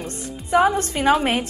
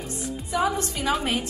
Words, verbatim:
Só nos finalmente